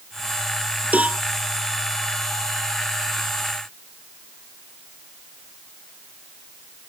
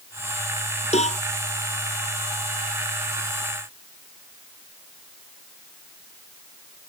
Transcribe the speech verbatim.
(no speech)